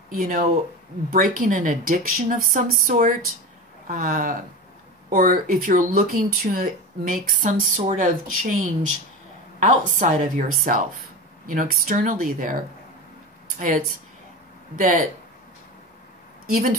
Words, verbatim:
you know, breaking an addiction of some sort, uh, or if you're looking to make some sort of change outside of yourself, you know, externally there, it's that even